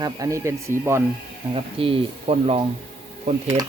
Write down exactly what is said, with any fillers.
ครับอันนี้เป็นสีบอลนะครับที่พ่นลองพ่นเทส